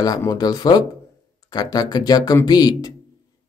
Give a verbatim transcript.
adalah modal verb kata kerja compete.